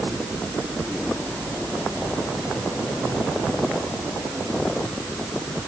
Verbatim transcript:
(no speech)